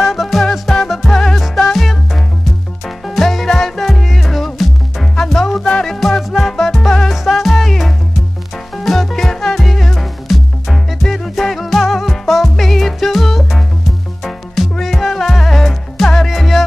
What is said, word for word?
The first time, the first time, late I met you, I know that it was love at first sight. Looking at you, it didn't take long for me to